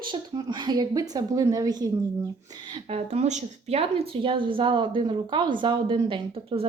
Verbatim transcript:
якби це були не вихідні дні. Тому що в п'ятницю я зв'язала один рукав за один день. Тобто за